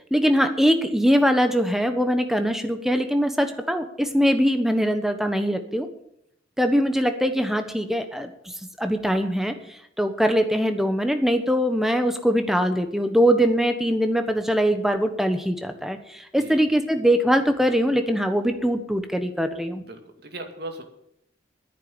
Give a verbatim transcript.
लेकिन हाँ, एक ये वाला जो है वो मैंने करना शुरू किया है, लेकिन मैं सच बताऊँ इसमें भी मैं निरंतरता नहीं रखती हूँ। कभी मुझे लगता है कि हाँ ठीक है, अ, स अभी टाइम है तो कर लेते हैं दो मिनट, नहीं तो मैं उसको भी टाल देती हूँ। दो दिन में, तीन दिन में पता चला एक बार वो टल ही जाता है। इस तरीके से देखभाल तो कर रही हूँ, लेकिन हाँ, वो भी टूट-टूट कर ही कर रही हूँ। बिल्कुल, देखिए आपके पास